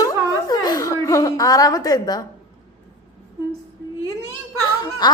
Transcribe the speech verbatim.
ആറാമത്തെ എന്താ?